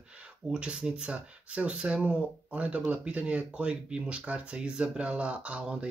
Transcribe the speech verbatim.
učesnica. Sve u svemu, ona je dobila pitanje kojeg bi muškarca izabrala, a onda